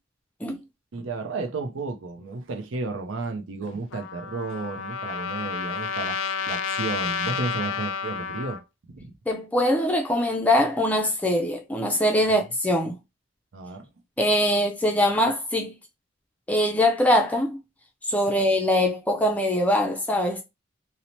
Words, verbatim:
Y la verdad de todo un poco. Me gusta el género romántico, me gusta el terror, me gusta la comedia, me gusta la, la acción. ¿Vos tenés algún género preferido? Te puedo recomendar una serie, una serie de acción. A ver. Eh, se llama Sit. Ella trata sobre la época medieval, ¿sabes?